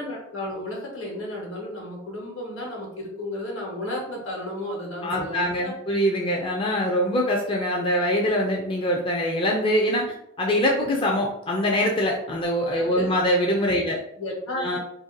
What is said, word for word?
நடந்தாலும், உலகத்துல என்ன நடந்தாலும் நம்ம குடும்பம் தான் நமக்கு இருக்குங்கிறத நான் உணர்ந்த தருணமும் அதுதான்னு சொல்லலாம். அதாங்க புரியுதுங்க. ஆனா ரொம்ப கஷ்டங்க. அந்த வயதுல வந்து நீங்க ஒருத்தங்க இழந்து ஏன்னா அது இழப்புக்கு சமம். அந்த நேரத்துல. அந்த ஒ ஒரு மாத விடுமுறையில. ஆ. எல்லாருக்கும்